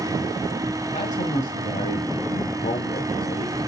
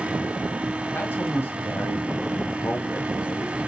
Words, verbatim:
That's almost uh, role-breaking, too.